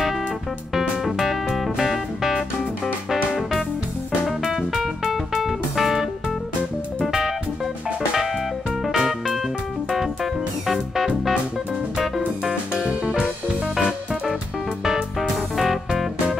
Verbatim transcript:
(no speech)